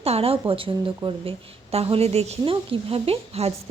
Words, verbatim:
তারাও পছন্দ করবে। তাহলে দেখে নাও কীভাবে ভাজতে